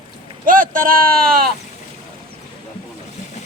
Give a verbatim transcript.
Tara!